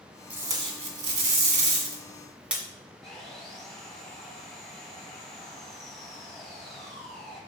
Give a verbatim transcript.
(no speech)